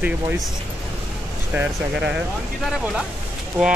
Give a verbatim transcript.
ठीक है boys, stairs वगैरह है। किधर है बोला?